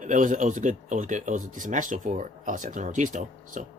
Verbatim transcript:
it was it was a good it was good it was a decent match though for uh, Santana Ortiz though. So